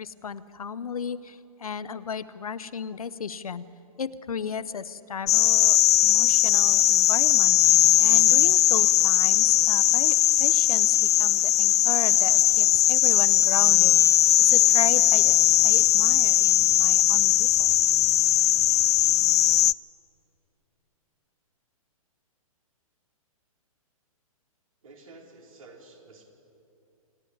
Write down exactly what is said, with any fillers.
respond calmly, and avoid rushing decision. It creates a stable emotional environment. And during those times, uh, pa- patience become the anchor that keeps everyone grounded. It's a trait I, I admire in my own people. Patience is such a